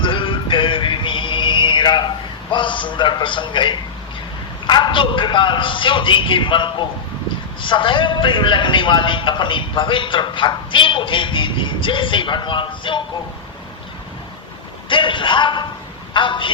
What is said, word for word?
करीरा। बहुत सुंदर प्रसंग है। अब तो कृपाल शिव जी के मन को सदैव प्रेम लगने वाली अपनी पवित्र भक्ति मुझे दीजिए। जैसे भगवान शिव को दिन रात आप